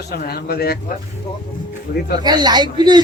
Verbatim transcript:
live video